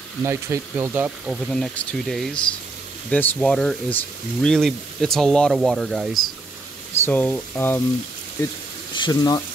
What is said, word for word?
nitrate buildup over the next two days. This water is really, it's a lot of water, guys. So um, it should not